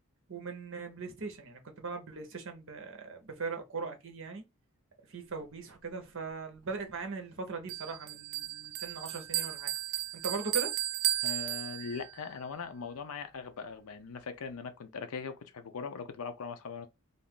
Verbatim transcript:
ومن بلاي ستيشن، يعني كنت بلعب بلاي ستيشن ب- بفرق كورة أكيد يعني، فيفا وبيس وكده. فبدأت معايا من الفترة دي بصراحة، من سن عشر سنين ولا حاجة. أنت برضو كده؟ آه لا، انا وانا الموضوع معايا اغبى اغبى يعني. انا فاكر ان انا كنت انا كده كده ما كنتش بحب كوره، ولا كنت بلعب كوره مع اصحابي.